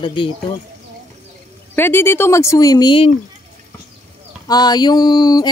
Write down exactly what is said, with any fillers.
Dito. Pwede dito mag-swimming. Ah, uh, yung